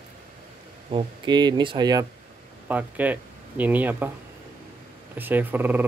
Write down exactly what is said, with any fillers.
Oke, ini saya pakai ini apa, receiver